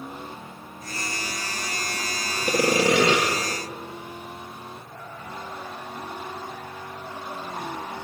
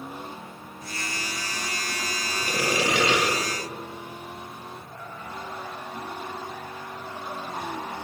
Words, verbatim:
(no speech)